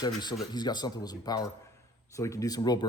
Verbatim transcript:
Chevy so that he's got something with some power so he can do some real burn.